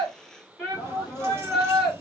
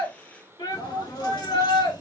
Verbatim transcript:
(no speech)